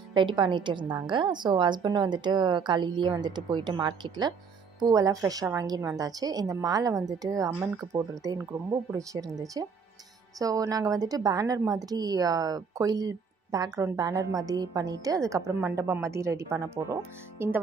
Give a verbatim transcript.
Ready பண்ணிகிட்டு இருந்தாங்க. So ஹஸ்பண்டும் வந்துட்டு காலையிலேயே வந்துட்டு போயிட்டு மார்க்கெட்டில் பூவெல்லாம் ஃப்ரெஷ்ஷாக வாங்கின்னு வந்தாச்சு. இந்த மாலை வந்துட்டு அம்மனுக்கு போடுறது எனக்கு ரொம்ப பிடிச்சிருந்துச்சு. ஸோ நாங்கள் வந்துட்டு பேனர் மாதிரி கோயில் பேக்ரவுண்ட் பேனர் மாதிரி பண்ணிவிட்டு அதுக்கப்புறம் மண்டபம் மாதிரி ரெடி பண்ண போகிறோம். இந்த